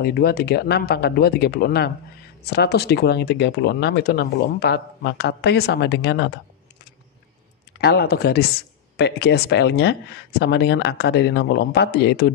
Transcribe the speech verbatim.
dikurangi dua, tiga puluh enam, pangkat dua, tiga puluh enam. seratus dikurangi tiga puluh enam itu enam puluh empat. Maka T sama dengan atau L atau garis G S P L-nya sama dengan akar dari enam puluh empat, yaitu